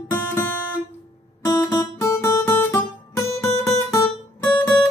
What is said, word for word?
(no speech)